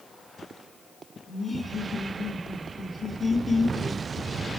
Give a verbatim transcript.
(no speech)